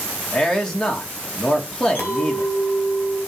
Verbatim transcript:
There is not, nor plague either.